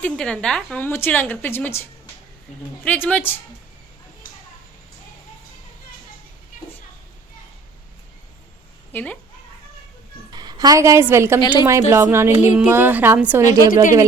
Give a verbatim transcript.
ತಿಂತೀನಂದ ಮುಚ್ಚಿಡಂಗ್ರ fridge ಮುಚ್ಚಿ fridge ಮುಚ್ಚಿ ಏನೇ hi guys welcome to my blog. ನಾನು ನಿಮ್ಮ ರಾಮ್ ಸೋನಿ ಡೇ ಬ್ಲಾಗ್